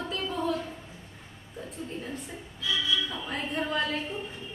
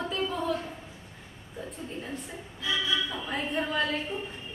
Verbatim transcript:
बहुत कछु दिन से हमारे घर वाले को